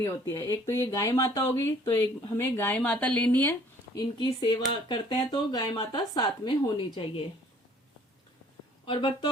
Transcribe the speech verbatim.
होती है। एक तो ये गाय माता होगी, तो एक हमें गाय माता लेनी है, इनकी सेवा करते हैं तो गाय माता साथ में होनी चाहिए। और भक्तों